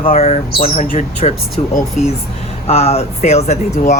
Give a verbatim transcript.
Our one hundred trips to Ulfi's uh, sales that they do